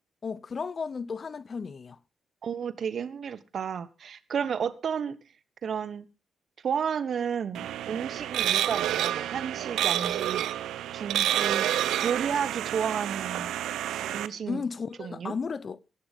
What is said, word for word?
어 그런 거는 또 하는 편이에요. 어 되게 흥미롭다. 그러면 어떤 그런 좋아하는 음식이 뭐가 있어요? 뭐 한식, 양식, 중식, 요리하기 좋아하는 음식 음 저는 종류? 아무래도